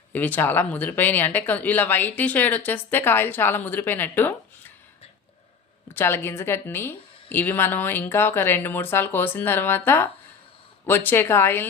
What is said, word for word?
ఇవి చాలా ముదిరిపోయినాయి, అంటే ఇలా వైట్ షేడ్ వచ్చేస్తే కాయలు చాలా ముదిరిపోయినట్టు, చాలా గింజ కట్టినాయి. ఇవి మనం ఇంకా ఒక రెండు మూడు సార్లు కోసిన తర్వాత వచ్చే కాయల్ని